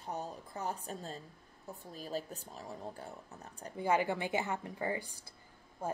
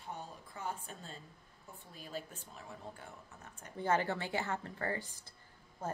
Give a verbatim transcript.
haul across, and then hopefully like the smaller one will go on that side. We gotta go make it happen first.